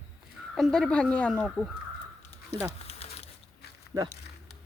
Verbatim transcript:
എന്തൊരു ഭംഗിയാന്ന് നോക്കൂ. ഇതാ ഇതാ